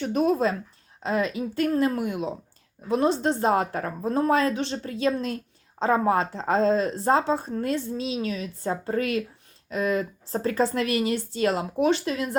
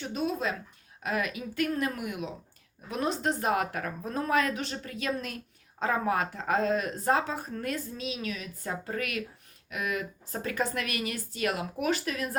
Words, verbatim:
чудове інтимне мило. Воно з дозатором, воно має дуже приємний аромат. Запах не змінюється при соприкосновенні з тілом. Коштує він